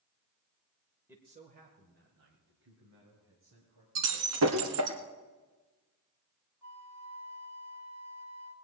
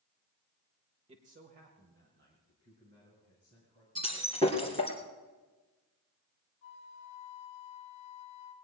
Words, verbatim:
It so happened that night that Cucumetto had sent Carthago